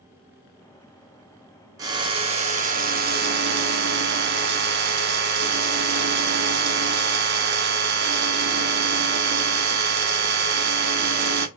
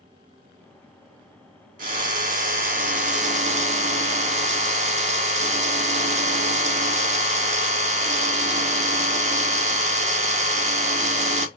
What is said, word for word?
(no speech)